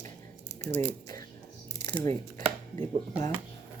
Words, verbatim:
Krik, krik, di ba?